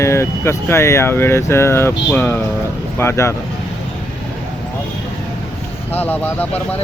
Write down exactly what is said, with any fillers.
कसं काय यावेळेस बाजार सालाबादाप्रमाणे